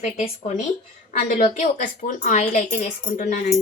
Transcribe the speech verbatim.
పెట్టేసుకొని అందులోకి ఒక స్పూన్ ఆయిల్ అయితే వేసుకుంటున్నానండి.